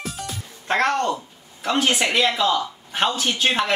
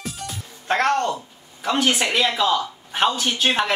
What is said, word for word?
大家好，今次食呢一個厚切豬扒嘅